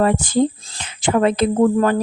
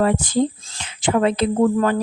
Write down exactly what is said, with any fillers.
আছি সবাইকে good morning.